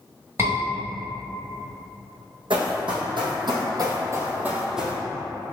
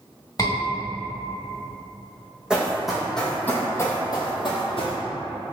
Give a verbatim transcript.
(no speech)